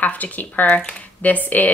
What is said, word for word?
have to keep her. This is